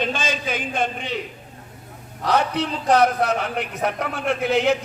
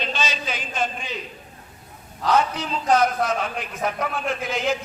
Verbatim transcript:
இரண்டாயிரத்தி ஐந்து அன்று அதிமுக அரசால் அன்றைக்கு சட்டமன்றத்திலேயே